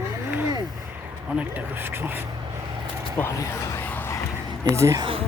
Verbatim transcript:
অনেকটা কষ্ট। এই যে